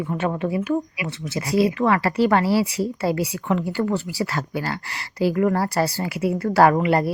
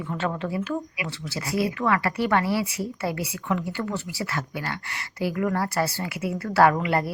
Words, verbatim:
দুই ঘন্টার মতো কিন্তু মুচমুচে থাকে। যেহেতু আটাতেই বানিয়েছি তাই বেশিক্ষণ কিন্তু মুচমুচে থাকবে না। তো এগুলো না চায়ের সঙ্গে খেতে কিন্তু দারুণ লাগে।